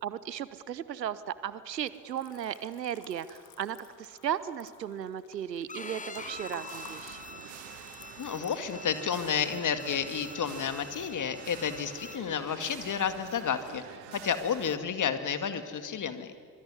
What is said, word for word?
А вот еще подскажи, пожалуйста, а вообще темная энергия, она как-то связана с темной материей или это вообще разные вещи? Ну, в общем-то, темная энергия и темная материя– это действительно вообще две разных загадки, хотя обе влияют на эволюцию Вселенной.